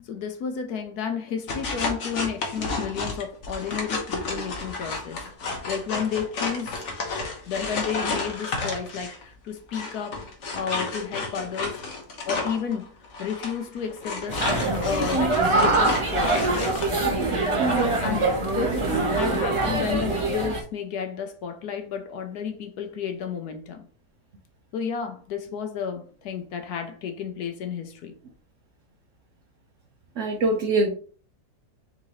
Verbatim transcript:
So this was the thing. Then history turned to an action of millions of ordinary people making choices. Like when they choose, then when they made this choice, like to speak up, uh, to help others, or even refuse to accept the uh, like that happen when the leaders may get the spotlight, but ordinary people create the momentum. So yeah, this was the thing that had taken place in history. I totally agree.